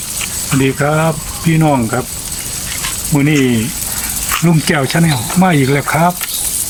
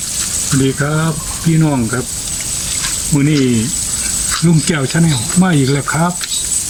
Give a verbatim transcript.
สวัสดีครับพี่น้องครับวันนี้ลุงแก้วชาแนลมาอีกแล้วครับ